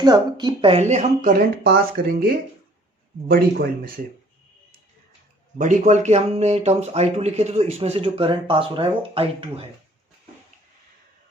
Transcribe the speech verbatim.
मतलब कि पहले हम करंट पास करेंगे बड़ी कॉइल में से। बड़ी कॉइल के हमने टर्म्स आई टू लिखे थे, तो इसमें से जो करंट पास हो रहा है वो आई टू है।